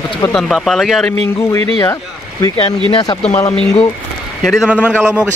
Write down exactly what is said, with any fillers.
Cepetan, Papa lagi hari Minggu ini ya, weekend gini ya, Sabtu malam Minggu. Jadi teman-teman kalau mau ke